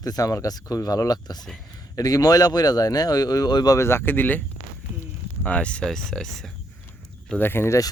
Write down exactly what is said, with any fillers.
লাগতেছে আমার কাছে, খুবই ভালো লাগতেছে। এটা কি ময়লা পড়া যায় না ওই ওইভাবে জাকে দিলে? আচ্ছা আচ্ছা আচ্ছা। তো দেখেন এটা